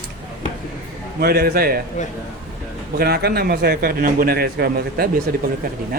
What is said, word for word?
Mulai dari saya ya. Perkenalkan, nama saya Ferdinand Bonarya Skrambarita, biasa dipanggil Ferdinand.